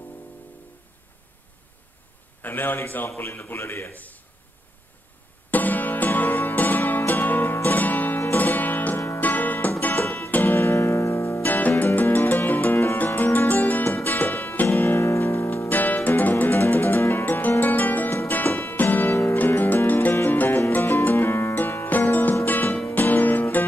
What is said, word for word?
And now an example in the Bulerías.